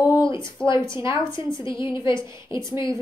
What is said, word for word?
It's floating out into the universe. It's moving